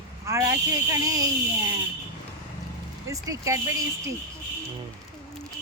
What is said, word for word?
আর আছে এখানে এই স্টিক, ক্যাডবেরি স্টিক।